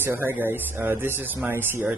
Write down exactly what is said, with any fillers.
So hi guys, uh, this is my C R